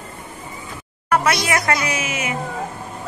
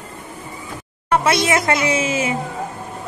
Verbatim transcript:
Поехали!